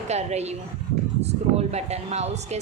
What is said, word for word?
कर रही हूँ स्क्रॉल बटन माउस के